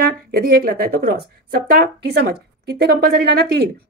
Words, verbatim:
यदि एक लाता है तो क्रॉस। सप्ताह की समझ, कितने कंपलसरी लाना, तीन।